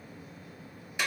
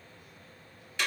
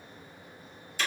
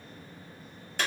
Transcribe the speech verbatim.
(no speech)